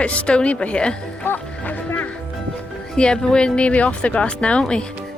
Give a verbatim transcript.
It's stony by here. Oh, the grass. Yeah, but we're nearly off the grass now, aren't we?